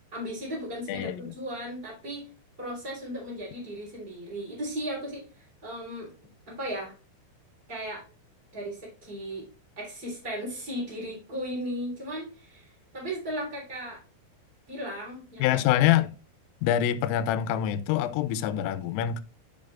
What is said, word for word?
ambisi itu bukan sekedar tujuan, tapi proses untuk menjadi diri sendiri. Itu sih aku sih um, apa ya, kayak dari segi eksistensi diriku ini. Cuman tapi setelah kakak bilang ya, soalnya dari pernyataan kamu itu aku bisa berargumen